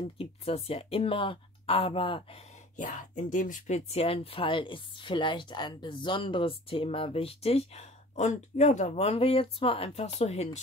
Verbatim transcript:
gibt es das ja immer, aber ja, in dem speziellen Fall ist vielleicht ein besonderes Thema wichtig. Und ja, da wollen wir jetzt mal einfach so hinschauen.